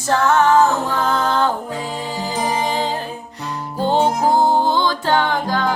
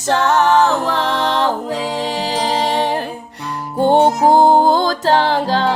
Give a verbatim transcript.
sawawe kukuutanga